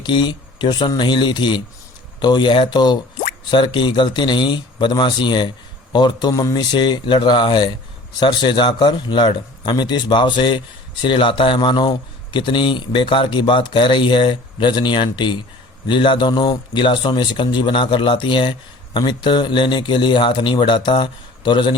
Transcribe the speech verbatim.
की ट्यूशन नहीं ली थी तो यह तो सर की गलती नहीं बदमाशी है और तू मम्मी से लड़ रहा है, सर से जाकर लड़। अमित इस भाव से सिर हिलाता है मानो कितनी बेकार की बात कह रही है रजनी आंटी। लीला दोनों गिलासों में शिकंजी बनाकर लाती है। अमित लेने के लिए हाथ नहीं बढ़ाता तो रजनी